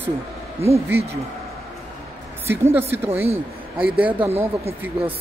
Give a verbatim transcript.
No vídeo, segundo a Citroën, a ideia da nova configuração